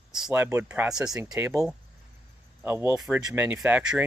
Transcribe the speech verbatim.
Slabwood Processing Table, uh, Wolf Ridge Manufacturing.